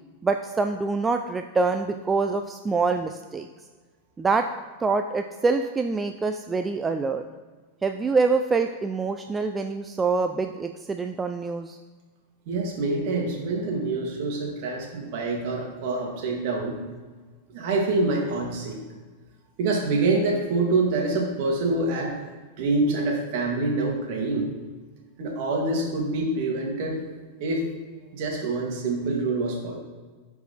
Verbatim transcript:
but some do not return because of small mistakes. That thought itself can make us very alert. Have you ever felt emotional when you saw a big accident on news? Yes, many times when the news shows a crashed bike or a car upside down, I feel my heart sink. Because behind that photo, there is a person who had dreams and a family now crying. And all this could be prevented if just one simple rule was followed.